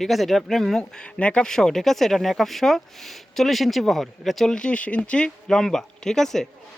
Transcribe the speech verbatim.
ঠিক আছে, এটা আপনার মুখ নেকআপ সহ, ঠিক আছে, এটা নেকআপ সহ চল্লিশ ইঞ্চি বহর, এটা চল্লিশ ইঞ্চি লম্বা, ঠিক আছে।